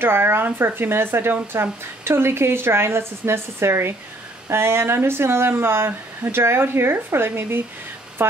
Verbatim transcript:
dryer on them for a few minutes. I don't um, totally cage dry unless it's necessary. And I'm just going to let them uh, dry out here for like maybe five